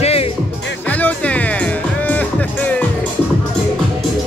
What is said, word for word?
Sì, salute!